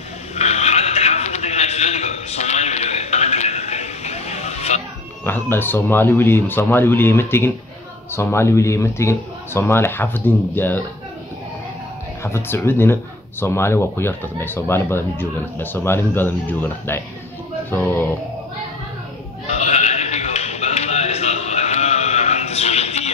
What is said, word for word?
واحد الصومالي ولي صومالي ولي متجن صومالي ولي متجن صومالي حافظين حافظ سعودنا صومالي وقيار تطلع صومالي بدل مجوجنا تطلع صومالي بدل مجوجنا تطلع so